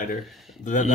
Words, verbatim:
The